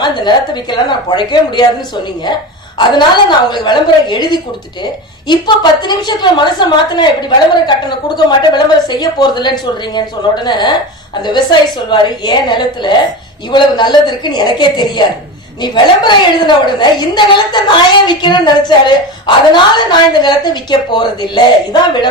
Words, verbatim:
அந்த நிலத்தை விற்கலாம் நான் பழைக்கவே முடியாதுன்னு சொன்னீங்க. அதனால நான் உங்களுக்கு விளம்பரம் எழுதி கொடுத்துட்டு இப்ப பத்து நிமிஷத்துல மனசை மாத்தினா எப்படி விளம்பரம் கட்டணம் கொடுக்க மாட்டேன், விளம்பரம் செய்ய போறது இல்லைன்னு சொல்றீங்கன்னு சொன்ன உடனே அந்த விவசாயி சொல்வாரு, ஏன் நிலத்துல இவ்வளவு நல்லது இருக்குன்னு எனக்கே தெரியாது. நீ விளம்பரம் எழுதின உடனே இந்த நிலத்தை நான் ஏன் விற்கணும்னு நினைச்சாரு, அதனால நான் இந்த நிலத்தை விற்க போறது இல்லை. இதான்